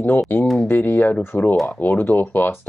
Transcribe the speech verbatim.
のインベリアルフロア、ウォルドーフ・アス